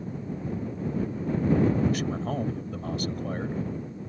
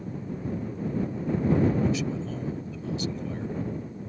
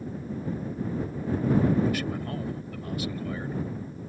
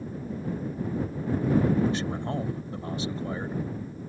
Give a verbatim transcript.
When she went home, the mouse inquired,